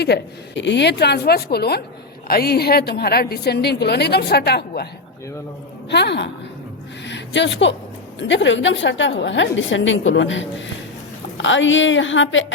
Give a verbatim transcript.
ठीक है। ये ट्रांसवर्स कोलोन, ये है तुम्हारा डिसेंडिंग कोलोन, एकदम सटा हुआ है। हाँ हाँ, जो उसको देख रहे हो एकदम सटा हुआ है, डिसेंडिंग कोलोन है। और ये यहाँ पे